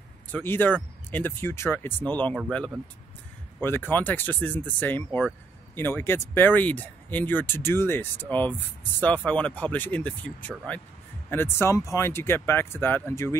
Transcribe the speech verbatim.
So either in the future it's no longer relevant, or the context just isn't the same, or you know, it gets buried in your to-do list of stuff I want to publish in the future, right? And at some point you get back to that and you read